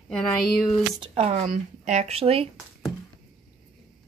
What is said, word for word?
And I used, um, actually,